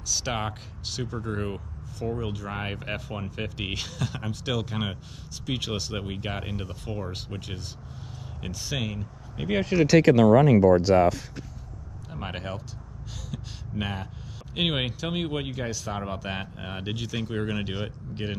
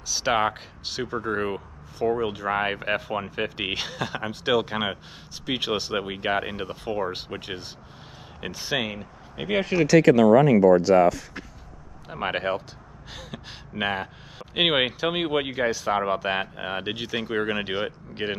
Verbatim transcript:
stock Super Guru four-wheel drive F one fifty. I'm still kind of speechless that we got into the fours, which is insane. Maybe I should have taken the running boards off. That might have helped. Nah. Anyway, tell me what you guys thought about that. Uh, did you think we were going to do it? Get in